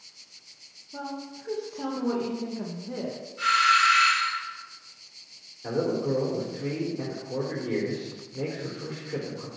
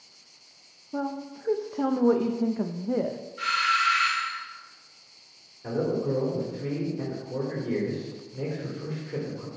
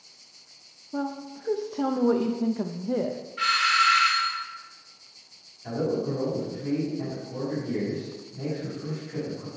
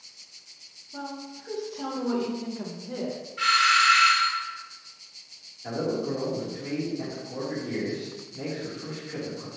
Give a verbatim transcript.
Well, first tell me what you think of this. A little girl with three and a quarter years makes her first trip across